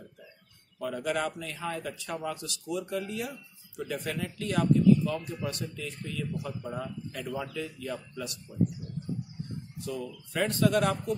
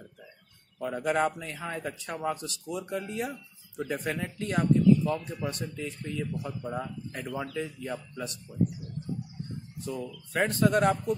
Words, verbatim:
करता है। और अगर आपने यहाँ एक अच्छा मार्क्स स्कोर कर लिया तो डेफिनेटली आपके बीकॉम के परसेंटेज पे ये बहुत बड़ा एडवांटेज या प्लस पॉइंट है। सो फ्रेंड्स, अगर आपको